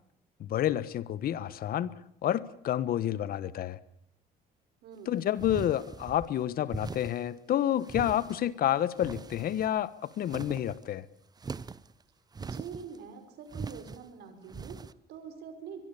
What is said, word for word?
बड़े लक्ष्यों को भी आसान और कम बोझिल बना देता है। तो हुँ। जब आप योजना बनाते हैं, तो क्या आप उसे कागज़ पर लिखते हैं या अपने मन में ही रखते हैं? जी, मैं अक्सर कोई योजना बनाती हूँ, तो उसे अपने